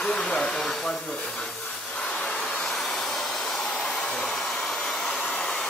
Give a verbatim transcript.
Уже это упадет.